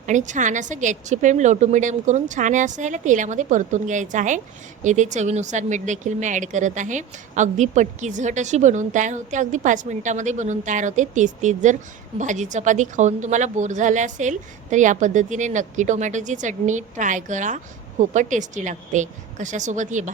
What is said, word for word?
आणि छान असं गॅसची फ्लेम लो टू मिडियम करून छान असं याला तेलामध्ये परतून घ्यायचं आहे. इथे चवीनुसार मीठ देखील मी ॲड करत आहे. अगदी पटकी झट अशी बनवून तयार होते, अगदी पाच मिनटामध्ये बनवून तयार होते. तीच तीच जर भाजी चपाती खाऊन तुम्हाला बोर झालं असेल तर या पद्धतीने नक्की टोमॅटोची चटणी ट्राय करा, खूपच टेस्टी लागते. कशासोबत ही